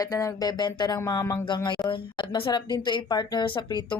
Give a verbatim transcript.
na nagbebenta ng mga mangga ngayon. At masarap din to i-partner sa pritong